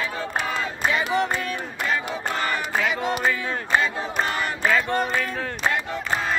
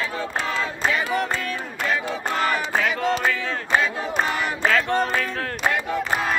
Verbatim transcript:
Jai Govind, Jai Gopal, Jai Govind, Jai Gopal, Jai Govind, Jai Gopal.